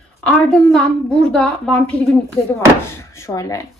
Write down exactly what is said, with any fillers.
Ardından burada vampir günlükleri var. Şöyle